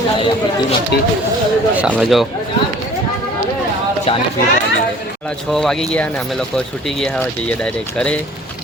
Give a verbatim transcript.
નથી. સામે જો ચાની ભીડ લાગી છે. છ વાગી ગયા અને અમે લોકો છૂટી ગયા. જઈએ ડાયરેક્ટ ઘરે.